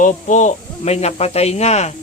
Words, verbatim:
Opo, may napatay na.